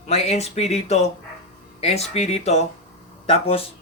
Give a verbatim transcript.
may N S P dito, N S P dito, tapos